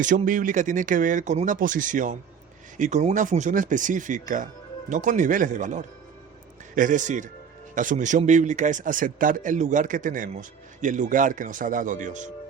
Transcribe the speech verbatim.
La posición bíblica tiene que ver con una posición y con una función específica, no con niveles de valor. Es decir, la sumisión bíblica es aceptar el lugar que tenemos y el lugar que nos ha dado Dios.